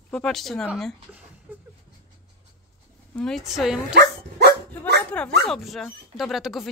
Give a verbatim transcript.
Popatrzcie na mnie. No i co? Jemu to jest chyba naprawdę dobrze. Dobra, to go